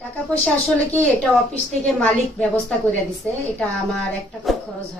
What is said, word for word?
টাকা পয়সা আসলে কি এটা অফিস থেকে মালিক ব্যবস্থা করে দিছে, এটা আমার এক টাকাও খরচ হয়।